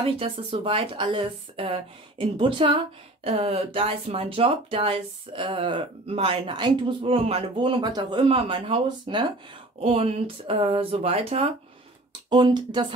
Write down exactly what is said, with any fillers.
ich, das ist soweit alles äh, in Butter. Äh, da ist mein Job, da ist äh, meine Eigentumswohnung, meine Wohnung, was auch immer, mein Haus, ne? Und äh, so weiter. Und das